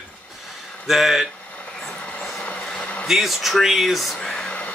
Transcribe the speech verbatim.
that these trees